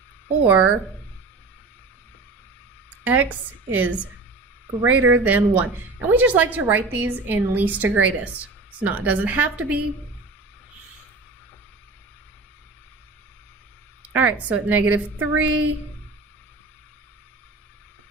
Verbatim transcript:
or x is greater than one. And we just like to write these in least to greatest. It's not, doesn't have to be. All right, so at negative three,